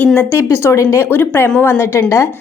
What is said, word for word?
ഇന്നത്തെ എപ്പിസോഡിൻ്റെ ഒരു പ്രമോ വന്നിട്ടുണ്ട്.